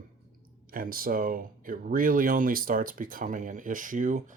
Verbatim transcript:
And so it really only starts becoming an issue